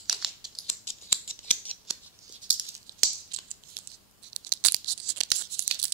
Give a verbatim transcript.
(no speech)